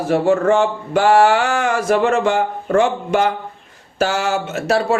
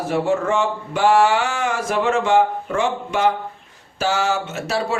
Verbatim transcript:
জবর রব্বা জবর বা রব্বা তা তারপর